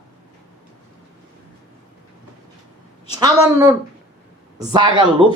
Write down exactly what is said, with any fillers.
সামান্য জায়গার লোভ